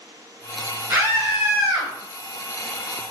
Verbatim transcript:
(no speech)